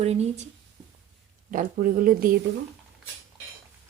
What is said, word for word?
করে নিয়েছি, ডালপুরিগুলো দিয়ে দেবো।